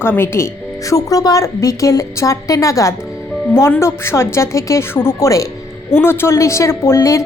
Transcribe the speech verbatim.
Committee. শুক্রবার বিকেল চারটে নাগাদ মণ্ডপ সজ্জা থেকে শুরু করে উনচল্লিশের পল্লীর